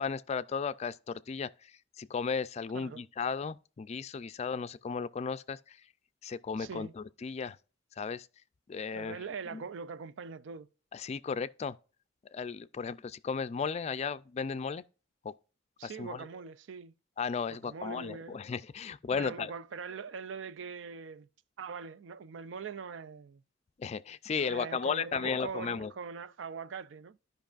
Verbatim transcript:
Panes para todo, acá es tortilla. Si comes algún Claro. guisado, guiso, guisado, no sé cómo lo conozcas, se come con Sí, tortilla, ¿sabes? claro, Eh, el- el aco- lo que acompaña todo. así, correcto. Al- por ejemplo, si comes mole, allá venden mole o Sí, hacen mole. guacamole, sí. Ah, no, es Guacamole, guacamole. me- Bueno, bueno, ta- gua- pero es lo, es lo de que... Ah, vale, no, el mole no es, sí, no el es guacamole con, también con, lo con, comemos. con a- aguacate, ¿no?